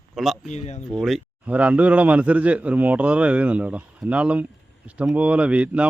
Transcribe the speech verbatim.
കൊള്ളാം, പൊളി. അവർ രണ്ടുപേരോടെ അനുസരിച്ച് ഒരു മോട്ടോർ എഴുതുന്നുണ്ട് കേട്ടോ. എന്നാലും ഇഷ്ടംപോലെ വിയറ്റ്നാം